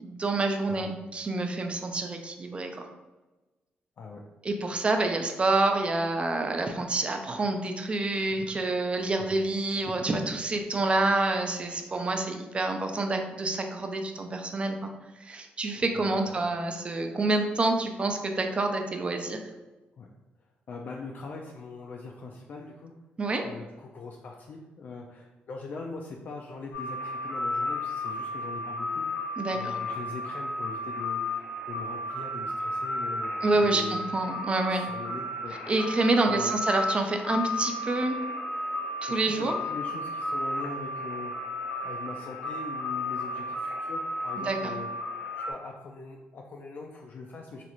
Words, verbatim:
dans ma journée qui me fait me sentir équilibrée, quoi. Ah ouais. Et pour ça, bah, il y a le sport, il y a l'apprenti apprendre des trucs, heu, lire des livres, tu vois? Tous ces temps-là, heu, c'est c'est pour moi, c'est hyper important d'ac de s'accorder du temps personnel, quoi. Tu fais comment Ouais, toi, ce combien de temps tu penses que tu accordes à tes loisirs? ouais. Heu, bah, le travail, c'est mon loisir principal du coup, Ouais? heu, du coup grosse partie, heu, mais en général, moi, c'est pas j'enlève des activités dans ma journée parce que c'est juste que j'en ai pas beaucoup, D'accord. heu, je les écrème pour éviter de de me remplir, de me stresser, de Ouais, ouais, je de comprends. Ouais, ouais. surmener, ouais, Et écrémé dans quel heu, sens alors? Tu en fais un petit peu tous les franchement, dans jours? toutes les choses qui sont en lien avec, heu, avec ma santé ou mes objectifs futurs. Par exemple, D'accord. heu, tu vois, apprendre une apprendre une langue, faut que je le fasse, mais